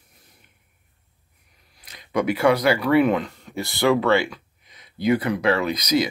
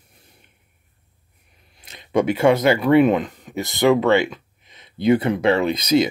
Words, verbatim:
But because that green one is so bright, you can barely see it.